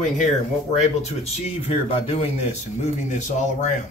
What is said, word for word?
Here and what we're able to achieve here by doing this and moving this all around.